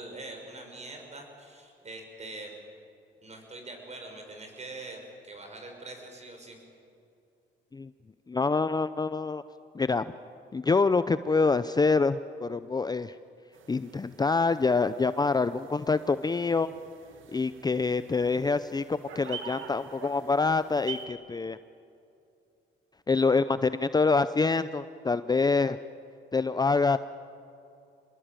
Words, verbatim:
Es una mierda, este, no estoy de acuerdo, me tenés que, que bajar el precio sí o sí. No, no, no, no, no. Mira, yo lo que puedo hacer por vos es intentar ya, llamar a algún contacto mío y que te deje así como que las llantas un poco más baratas y que te... El, el mantenimiento de los asientos, tal vez te lo haga